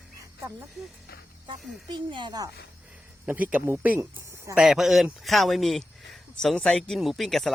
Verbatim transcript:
กับน้ำพริกกับหมูปิ้งเนี่ยก็น้ำพริกกับหมูปิ้งแต่เผอิญข้าวไม่มีสงสัยกินหมูปิ้งกับ